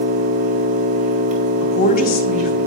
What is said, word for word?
A gorgeous leaf